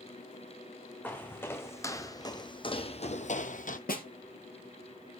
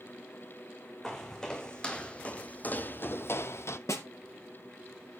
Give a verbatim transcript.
(no speech)